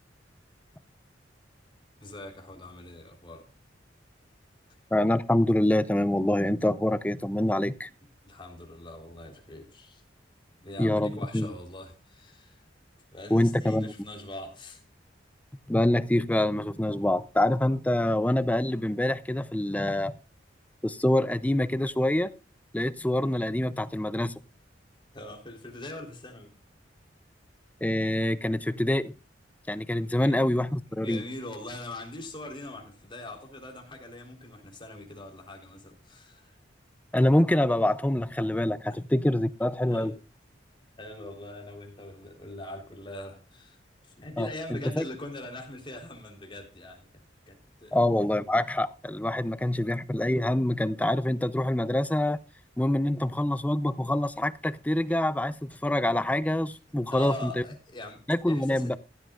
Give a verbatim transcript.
ازيك يا حود؟ عامل ايه؟ اخبارك؟ أنا الحمد لله تمام والله. أنت أخبارك إيه؟ طمنا عليك. الحمد لله والله بخير. ايه يا عم، يا ليك رب وحشة دايما. والله. بقالنا وأنت سنين ما كمان. شفناش بعض. بقالنا كتير فعلا ما شفناش بعض. أنت عارف أنت، وأنا بقلب إمبارح كده في ال- في الصور قديمة كده شوية، لقيت صورنا القديمة بتاعت المدرسة. اه، في في البداية ولا في الثانوي؟ إيه، كانت في ابتدائي. يعني كانت زمان قوي وإحنا صغيرين. جميل والله. انا ما عنديش صور لينا واحنا في ابتدائي. اعتقد اقدم حاجة اللي هي ممكن واحنا في ثانوي كده ولا حاجة مثلا. أنا ممكن أبقى أبعتهم لك، خلي بالك هتفتكر ذكريات حلوة حلو. قوي. حلو والله، انا وانت وال- والعيال كلها. دي أه الايام أنت بجد اللي فاكر؟ كنا لا نحمل فيها هما بجد، يعني كانت كانت اه والله معاك حق، الواحد ما كانش بيحمل اي هم. كنت عارف انت تروح المدرسه، المهم ان انت مخلص واجبك مخلص حاجتك، ترجع عايز تتفرج على حاجه وخلاص، انت اه يعني تاكل يعني في ونام س- بقى.